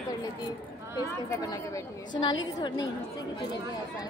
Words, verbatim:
कर लेती, फेस कैसा बना के बैठी है। सोनाली थी थोड़ी नहीं हंसते की ऐसा है।